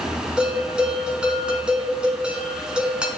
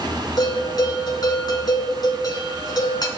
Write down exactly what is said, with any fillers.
(no speech)